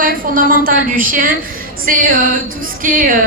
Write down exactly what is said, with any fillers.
Fondamental du chien, c'est euh, tout ce qui est euh,